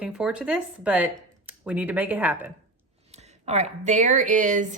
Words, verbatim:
looking forward to this, but we need to make it happen. All right, there is